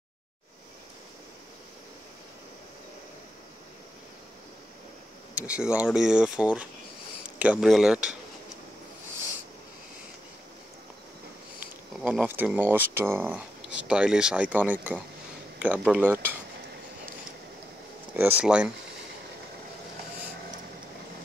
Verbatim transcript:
This is Audi A four Cabriolet, one of the most uh, stylish, iconic uh, Cabriolet S line.